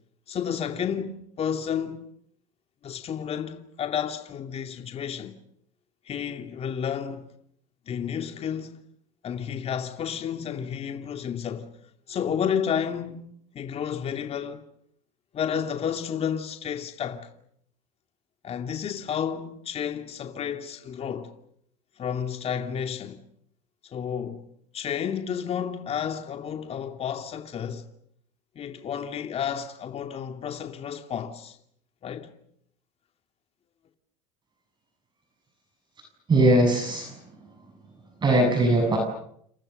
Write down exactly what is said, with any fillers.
So the second person, the student, adapts to the situation. He will learn the new skills and he has questions and he improves himself. So over a time, he grows very well, whereas the first student stays stuck. And this is how change separates growth from stagnation. So, change does not ask about our past success, it only asks about our present response, right? Yes, I agree about.